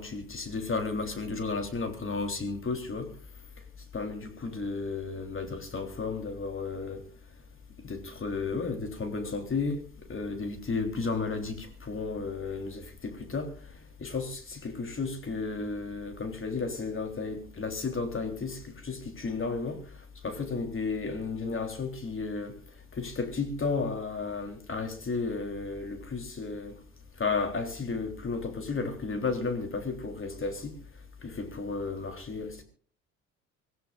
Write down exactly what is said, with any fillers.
tu essaies de faire le maximum de jours dans la semaine en prenant aussi une pause, tu vois. Ça te permet du coup de, bah, de rester en forme, d'avoir, euh, d'être, euh, ouais, d'être en bonne santé, euh, d'éviter plusieurs maladies qui pourront euh, nous affecter plus tard. Et je pense que c'est quelque chose que, comme tu l'as dit, la sédentarité, la sédentarité c'est quelque chose qui tue énormément. Parce qu'en fait, on est, des, on est une génération qui, euh, petit à petit, tend à, à rester euh, le plus, euh, enfin, assis le plus longtemps possible, alors que de base, l'homme n'est pas fait pour rester assis. Il est fait pour euh, marcher, rester.